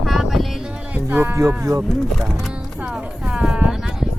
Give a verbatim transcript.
พาไปเรื่อยๆเลยจ้ายุบยุบยุบหนึ่งสองสาม